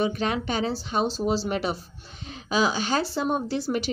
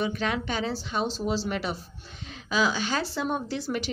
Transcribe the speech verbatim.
your grandparents' house was made of. Uh, has some of this material